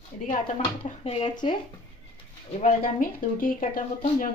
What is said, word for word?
এদিকে আটা মাখাটা হয়ে গেছে, এবার আমি রুটি কাটার মতন যেমন